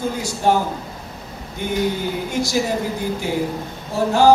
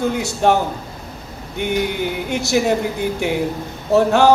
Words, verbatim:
list down the each and every detail on how